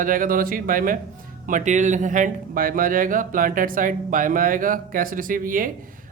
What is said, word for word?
आ जाएगा दोनों चीज़ बाय में, मटेरियल इन हैंड बाय में आ जाएगा, प्लांट एट साइट बाय में आएगा, कैश रिसीव ये